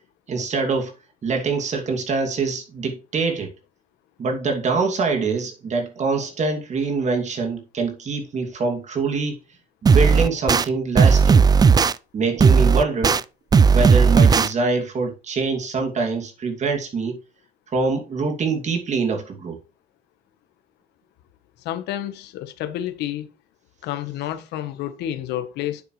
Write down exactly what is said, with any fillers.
instead of letting circumstances dictate it. But the downside is that constant reinvention can keep me from truly building something lasting, making me wonder whether my desire for change sometimes prevents me from rooting deeply enough to grow. Sometimes uh, stability comes not from routines or place